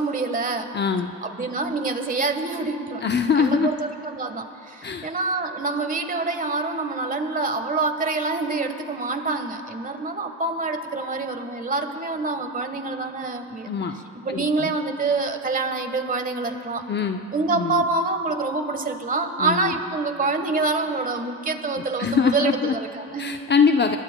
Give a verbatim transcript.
முடியல ஆ. அப்டின்னா, நீங்க அத செய்யாதீங்க அப்டின்றுவேன். என்ன பொறுத்தவரைக்கும் அது அதான். ஏன்னா, நம்ம வீட்ட விட யாரும் நம்ம நலன்ல அவ்ளோ அக்கறையெல்லாம் வந்து எடுத்துக்க மாட்டாங்க. என்ன இருந்தாலும் அப்பா, அம்மா எடுத்துக்கிற மாரி வருங்க. எல்லாருக்குமே வந்து அவங்க குழந்தைங்கள தானே மே ஆமா. இப்ப நீங்களே கண்டிப்பா. வந்துட்டு கல்யாணம் ஆயிட்டு குழந்தைகள் இருக்கலாம். ம். உங்க அப்பா, ம். அம்மாவ உங்களுக்கு ரொம்ப புடிச்சிருக்கலாம். ஆனா, ஆமா. இப்ப உங்க குழந்தைங்க தானே உங்களோட முக்கியத்துவத்துல வந்து முதலிடத்துல இருக்காங்க. கண்டிப்பா.